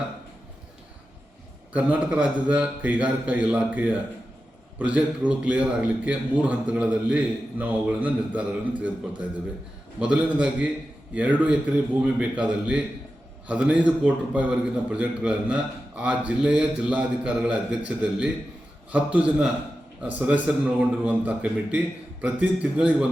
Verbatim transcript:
ಕರ್ನಾಟಕ ರಾಜ್ಯದ ಕೈಗಾರಿಕಾ ಇಲಾಖೆಯ ಪ್ರಾಜೆಕ್ಟ್ಗಳು ಕ್ಲಿಯರ್ ಆಗಲಿಕ್ಕೆ ಮೂರು ಹಂತಗಳಲ್ಲಿ ನಾವು ಅವುಗಳನ್ನು ನಿರ್ಧಾರಗಳನ್ನು ತೆಗೆದುಕೊಳ್ತಾ ಇದ್ದೇವೆ. ಮೊದಲನೇದಾಗಿ ಎರಡು ಎಕರೆ ಭೂಮಿ ಬೇಕಾದಲ್ಲಿ ಹದಿನೈದು ಕೋಟಿ ರೂಪಾಯಿವರೆಗಿನ ಪ್ರಾಜೆಕ್ಟ್ಗಳನ್ನು ಆ ಜಿಲ್ಲೆಯ ಜಿಲ್ಲಾಧಿಕಾರಿಗಳ ಅಧ್ಯಕ್ಷತೆಯಲ್ಲಿ ಹತ್ತು ಜನ ಸದಸ್ಯರನ್ನು ಒಳಗೊಂಡಿರುವಂಥ ಕಮಿಟಿ ಪ್ರತಿ ತಿಂಗಳಿಗೆ